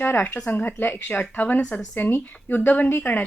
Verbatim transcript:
राष्ट्रसंघातल्या एकशे अठ्ठावन्न सदस्यांनी युद्धबंदी करण्याच्या